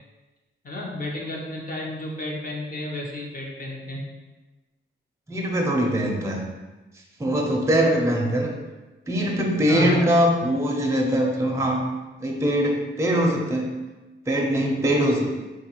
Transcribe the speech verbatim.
है ना, बैटिंग करने टाइम जो पैड पहनते हैं वैसे ही पैड पहनते हैं। पीठ पे थोड़ी पहनता है, वो तो पैर पे पहनते हैं ना। पीठ पे पेड़ हाँ। का बोझ रहता है, मतलब हाँ भाई, पेड़ पेड़ हो सकता है, पेड़ नहीं पेड़ हो सकता